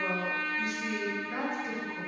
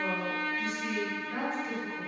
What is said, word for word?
Well, you see, that's difficult